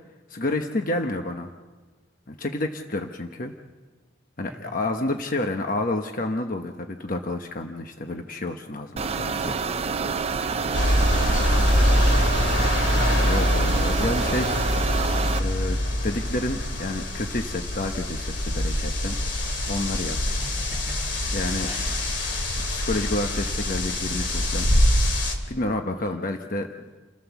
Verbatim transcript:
Sigara isteği gelmiyor bana. Yani çekirdek çitliyorum çünkü. Hani ağzımda bir şey var yani ağız alışkanlığı da oluyor tabii. Dudak alışkanlığı işte böyle bir şey olsun ağzımda. Yani şey e, dediklerin yani kötü hisset, daha kötü hisset sigara içerken onları yap. Yani psikolojik olarak destek verecek birini falan. Bilmiyorum ama bakalım belki de